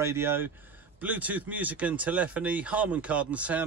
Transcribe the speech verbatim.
radio, Bluetooth music and telephony, Harman Kardon sound.